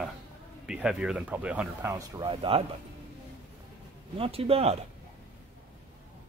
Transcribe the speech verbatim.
be heavier than probably one hundred pounds to ride that, but not too bad.